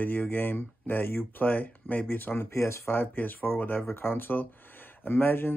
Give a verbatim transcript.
video game that you play. Maybe it's on the P S five, P S four, whatever console. Imagine